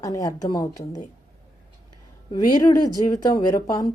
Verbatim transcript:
అని అర్థమవుతుంది. వీరుడి జీవితం విరపాన్